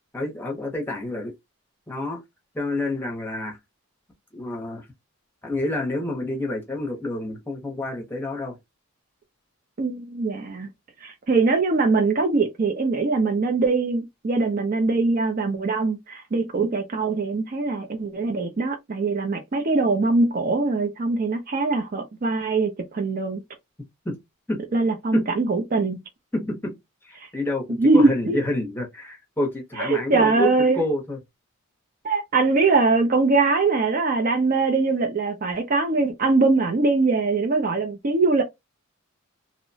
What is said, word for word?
ở ở ở Tây Tạng lận. Đó, cho nên rằng là ờ, anh nghĩ là nếu mà mình đi như vậy sẽ ngược đường, mình không không qua được tới đó đâu. Ừ, dạ. Thì nếu như mà mình có dịp thì em nghĩ là mình nên đi, gia đình mình nên đi à, vào mùa đông, đi Củ Chạy Câu thì em thấy là em nghĩ là đẹp đó, tại vì là mặc mấy cái đồ Mông Cổ rồi xong thì nó khá là hợp vai chụp hình được, lên là phong cảnh hữu tình. Đi đâu cũng chỉ có hình với hình thôi, cô chỉ thỏa mãn Trời con ước ơi, của cô thôi. anh biết là con gái mà rất là đam mê đi du lịch là phải có nguyên album ảnh đem về thì nó mới gọi là một chuyến du lịch.